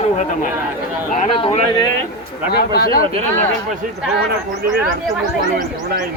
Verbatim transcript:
આને તોડાઈને લગન પછી વધારે લગન પછી ખોવાના કુળદેવી રમતું મૂકવાનું તોડાઈને